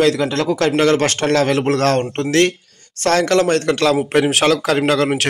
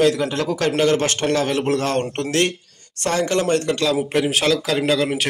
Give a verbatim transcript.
ఐదు గంటలకు కరీంనగర్ బస్ స్టాండ్లో అవైలబుల్గా ఉంటుంది. సాయంకాలం ఐదు గంటల ముప్పై నిమిషాలకు కరీంనగర్ నుంచి